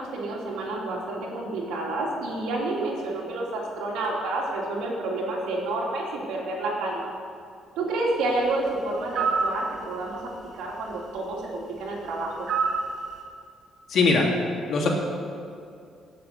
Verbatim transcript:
Hemos tenido semanas bastante complicadas y alguien mencionó que los astronautas resuelven problemas enormes sin perder la calma. ¿Tú crees que hay algo de su forma de actuar que podamos aplicar cuando todo se complica en el trabajo? Sí, mira, los